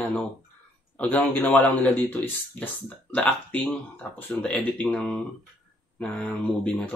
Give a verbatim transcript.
ano, ang ginawa lang nila dito is just the, the acting, tapos yung the editing ng ng movie na to.